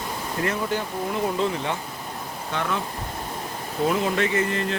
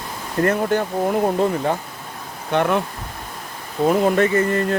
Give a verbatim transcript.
ഇനി അങ്ങോട്ട് ഞാൻ ഫോണ് കൊണ്ടുപോകുന്നില്ല. കാരണം ഫോണ് കൊണ്ടുപോയി കഴിഞ്ഞ് കഴിഞ്ഞാൽ